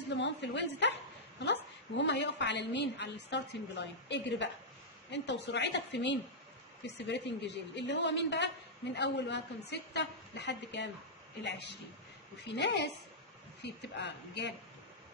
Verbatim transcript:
يظلمهم في الويلز تحت خلاص، وهم هيقفوا على المين على الستارتنج لاين. اجري بقى انت وسرعتك في مين؟ في السبريتنج جيل اللي هو مين بقى؟ من اول رقم ستة لحد كام؟ العشرين. وفي ناس في بتبقى جاب